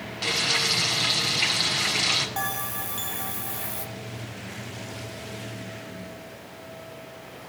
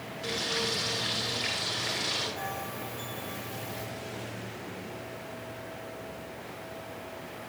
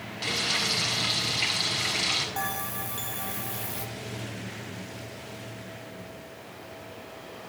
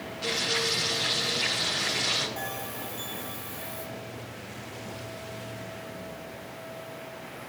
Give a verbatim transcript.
(no speech)